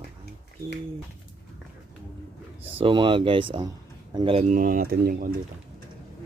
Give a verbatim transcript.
So mga guys, ah, tanggalan muna natin yung kwan dito.